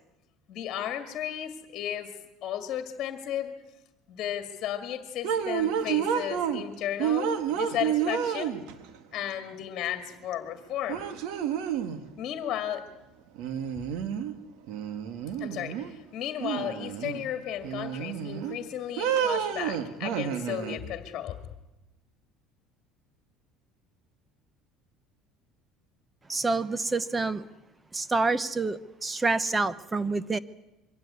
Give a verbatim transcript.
The arms race is also expensive. The Soviet system faces internal dissatisfaction and demands for reform. Meanwhile, I'm sorry. Meanwhile, Eastern European countries increasingly push back against Soviet control. So the system starts to stress out from within.